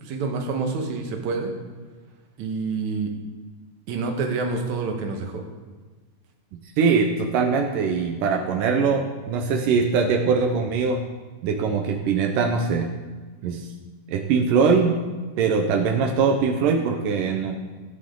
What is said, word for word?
pues, sido más famosos si se puede, y, y no tendríamos todo lo que nos dejó. Sí, totalmente. Y para ponerlo, no sé si estás de acuerdo conmigo, de como que Spinetta, no sé, es, es Pink Floyd, pero tal vez no es todo Pink Floyd porque no,